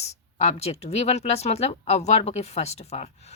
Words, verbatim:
Object, we one plus मतलब अब verb के फर्स्ट फॉर्म।